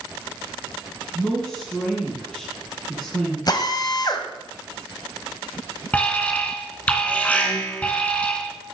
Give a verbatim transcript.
Most strange, exclaimed